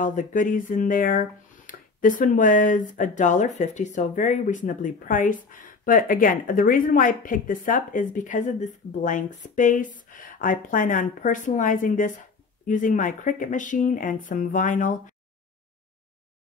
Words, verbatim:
all the goodies in there. This one was a dollar fifty, so very reasonably priced. But again, the reason why I picked this up is because of this blank space. I plan on personalizing this using my Cricut machine and some vinyl.